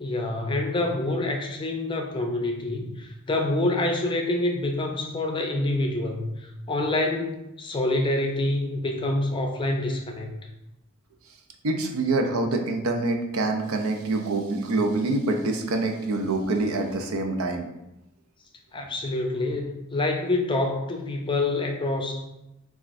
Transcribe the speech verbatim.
Yeah, and the more extreme the community, the more isolating it becomes for the individual. Online solidarity becomes offline disconnect. It's weird how the internet can connect you go- globally but disconnect you locally at the same time. Absolutely. Like we talk to people across